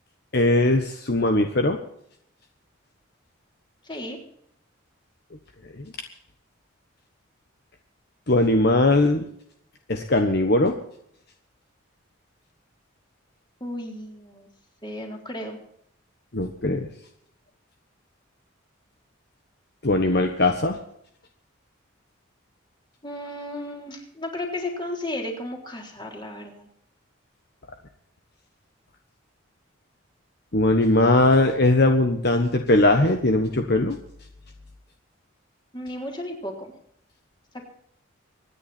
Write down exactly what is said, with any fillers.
Es un mamífero. Sí, Ok. Tu animal es carnívoro. uy, no sé, no creo. ¿No crees? Tu animal caza. Mm, no creo que se considere como cazar, la verdad. Tu animal es de abundante pelaje, tiene mucho pelo. Ni mucho ni poco. Exacto.